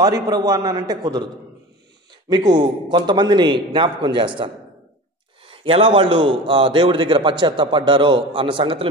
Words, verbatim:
Sorry ప్రభు అన్నానంటే కుదరదు. మీకు కొంతమందిని జ్ఞాపకం చేస్తాను, ఎలా వాళ్ళు దేవుడి దగ్గర పశ్చాత్తాపడ్డారో అన్న సంగతులు